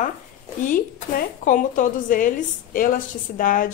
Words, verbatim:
E, né, como todos eles, elasticidade,